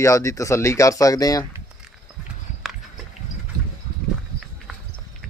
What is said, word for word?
ਆਪਦੀ ਤਸੱਲੀ ਕਰ ਸਕਦੇ ਆ।